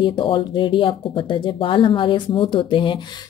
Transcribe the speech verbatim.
ये तो ऑलरेडी आपको पता है। जब बाल हमारे स्मूथ होते हैं